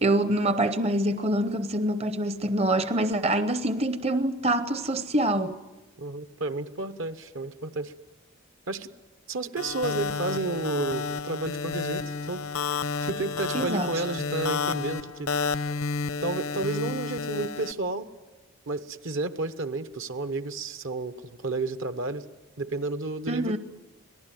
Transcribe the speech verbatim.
Eu numa parte mais econômica, você numa parte mais tecnológica, mas ainda assim tem que ter um tato social. Uhum. Pô, é muito importante, é muito importante. Acho que são as pessoas, né, que fazem o, o trabalho de qualquer jeito. Então, você tem que estar tipo, ali com Exato. elas, de estar entendendo o que, que. Talvez, talvez não de um jeito muito pessoal, mas se quiser, pode também. Tipo, são amigos, são co- colegas de trabalho, dependendo do, do nível Uhum.